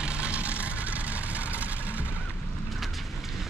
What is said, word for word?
(no speech)